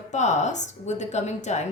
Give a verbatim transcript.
past with the coming time